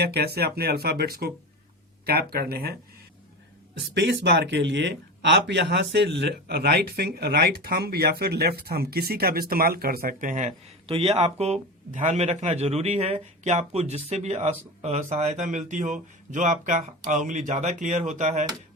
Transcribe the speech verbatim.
कैसे अपने अल्फाबेट्स को टैप करने हैं। स्पेस बार के लिए आप यहां से राइट फिंग राइट थंब या फिर लेफ्ट थंब किसी का भी इस्तेमाल कर सकते हैं। तो ये आपको ध्यान में रखना जरूरी है कि आपको जिससे भी सहायता मिलती हो, जो आपका उंगली ज्यादा क्लियर होता है